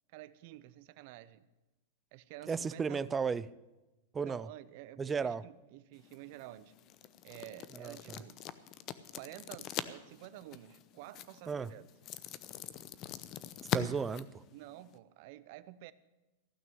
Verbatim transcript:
Cara, química, sem sacanagem. Acho que eram Essa cinquenta... experimental aí. Ou não? não? É, é geral. Enfim, química geral antes. É, era ah, tipo quarenta, cinquenta alunos. Quatro passaram ah. direto. Você tá zoando, pô. Não, pô. Aí, aí com o P